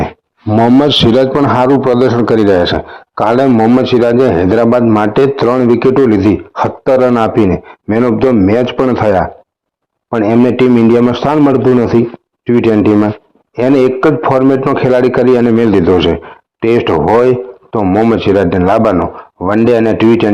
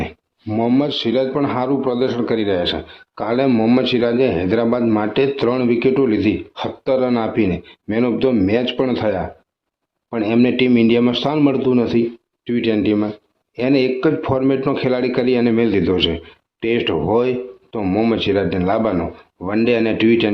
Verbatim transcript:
મોહમ્મદ સિરાજ પણ સારું પ્રદર્શન કરી રહ્યા છે. કાલે મોહમ્મદ સિરાજે હૈદરાબાદ માટે ત્રણ વિકેટો લીધી, સત્તર રન આપીને મેન ઓફ ધ મેચ પણ થયા, પણ એમને ટીમ ઇન્ડિયામાં સ્થાન મળતું નથી. ટી ટ્વેન્ટીમાં એને એક જ ફોર્મેટનો ખેલાડી કરી અને મેચ લીધો છે. ટેસ્ટ હોય તો મોહમ્મદ સિરાજને લાવવાનો, વન ડે અને ટી ટ્વેન્ટી